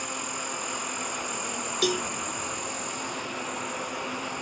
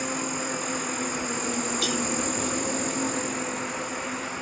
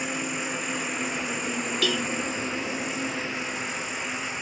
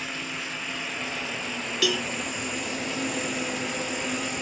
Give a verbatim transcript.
(no speech)